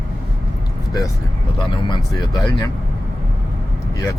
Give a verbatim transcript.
в Теслі. На даний момент це є дальнє. І як